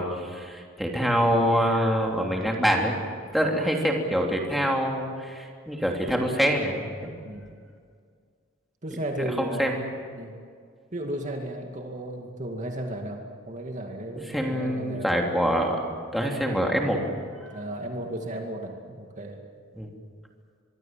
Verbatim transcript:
thể thao mà mình đang bàn đấy, tớ hay xem kiểu thể thao như kiểu thể thao đua xe này. Đua xe Chứ thì không xem. ờ, ừ. Ví dụ đua xe thì cậu thường hay xem giải nào, có mấy cái giải đấy Xem cậu hay xem? giải của tớ hay xem của ép một. À, em một đua xe em một này, ok. Ừ.